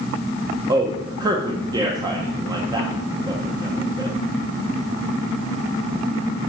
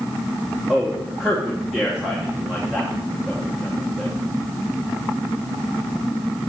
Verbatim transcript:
Oh, Kirk would dare try anything like that. But, uh,